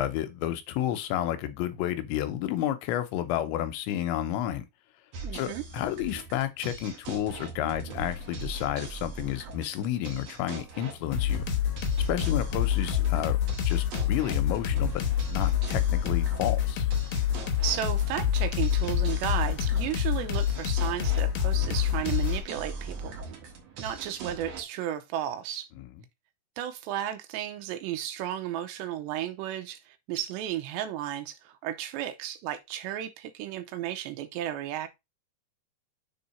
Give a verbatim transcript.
Uh, the, those tools sound like a good way to be a little more careful about what I'm seeing online. So, hmm how do these fact checking tools or guides actually decide if something is misleading or trying to influence you, especially when a post is uh, just really emotional but not technically false? So, fact checking tools and guides usually look for signs that a post is trying to manipulate people, not just whether it's true or false. Mm, They'll flag things that use strong emotional language, misleading headlines, or tricks like cherry picking information to get a reaction.